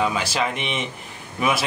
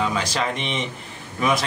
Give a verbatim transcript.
Uh, Mak Syah ni memang